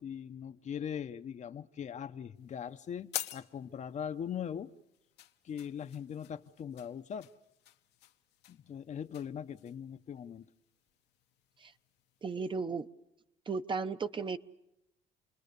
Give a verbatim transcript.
si no quiere, digamos que arriesgarse a comprar algo nuevo que la gente no está acostumbrada a usar. Entonces, es el problema que tengo en este momento. Pero tú tanto que me